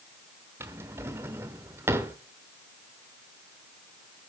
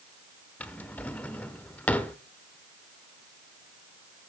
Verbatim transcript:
(no speech)